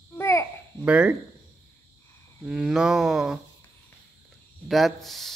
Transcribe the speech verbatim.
Bird. Bird? No. That's